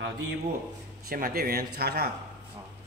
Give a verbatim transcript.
好，第一步，先把电源插上啊。